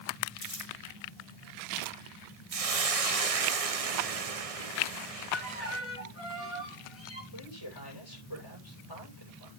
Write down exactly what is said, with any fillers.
Please, Your Highness, perhaps I can fund